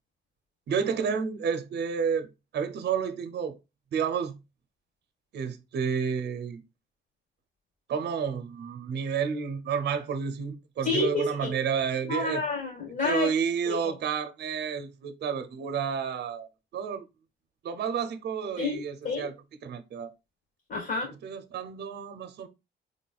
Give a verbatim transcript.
Yo ahorita que este, habito solo y tengo, digamos, este, como nivel normal, por, decir, por sí, decirlo de alguna sí. manera, he oído carne, fruta, verdura, todo lo más básico sí, y esencial sí. prácticamente, ¿verdad? Ajá. Estoy gastando más o